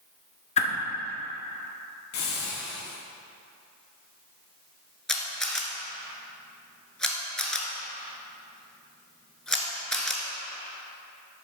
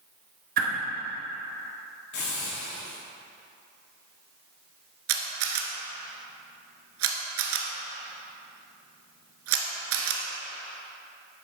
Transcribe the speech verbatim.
(no speech)